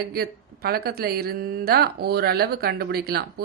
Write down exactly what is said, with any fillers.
பழக்கத்தில் இருந்தால் ஓரளவு கண்டுபிடிக்கலாம்.